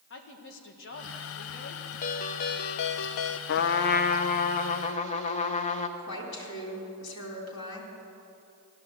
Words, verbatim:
I think Mister John might be very... Quite true, was her reply.